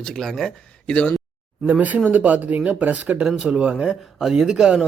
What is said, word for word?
வச்சுக்கலாங்க. இதை வந்து இந்த மிஷின் வந்து பார்த்துட்டிங்கன்னா ப்ரெஸ் கட்டர்னு சொல்லுவாங்க. அது எதுக்காக